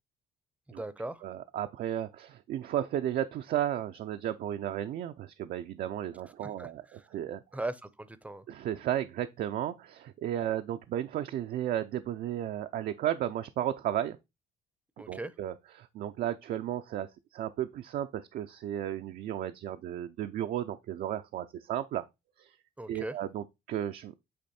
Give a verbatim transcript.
Donc D'accord. heu, après, heu, une fois fait déjà tout ça, heu, j'en ai déjà pour une heure et demie, hein, parce que, bah, évidemment les enfants, heu, c'est, heu Ouais, ça prend du temps, hein. c'est ça exactement et heu, donc bah, une fois que je les ai, heu, déposés, heu, à l'école, bah, moi je pars au travail. Donc OK. heu, donc là actuellement c'est ass c'est un peu plus simple parce que c'est, heu, une vie on va dire de de bureau donc les horaires sont assez simples et OK. heu, donc heu, je